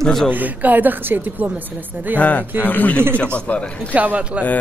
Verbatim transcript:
Necə oldu? Qayıdaq şey, diplom məsələsinə də. Yəni ki, mükafatları. Mükafatlar.